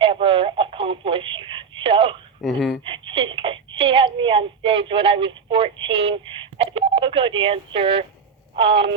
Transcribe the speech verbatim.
ever accomplish. So mm-hmm. she she had me on stage when I was fourteen as a go-go dancer. Um,